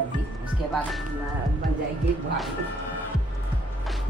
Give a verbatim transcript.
उसके बाद बन जाएगी भाजी।